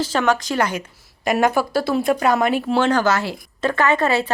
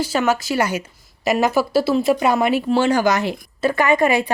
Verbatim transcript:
क्षमाशील आहेत, त्यांना फक्त तुमचं प्रामाणिक मन हवं आहे. तर काय करायचं